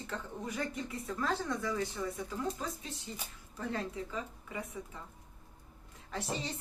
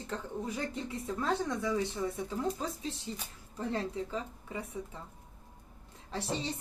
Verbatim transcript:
Вже кількість обмежена залишилася, тому поспішіть. Погляньте, яка красота. А ще є